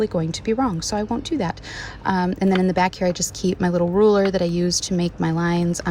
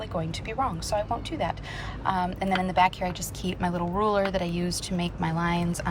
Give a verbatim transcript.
going to be wrong, so I won't do that. Um, and then in the back here I just keep my little ruler that I use to make my lines.